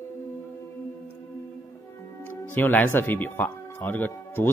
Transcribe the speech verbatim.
先用蓝色粉笔画，好，这个竹